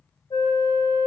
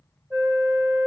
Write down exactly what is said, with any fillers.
(no speech)